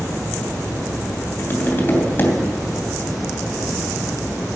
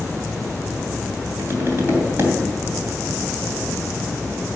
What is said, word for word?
(no speech)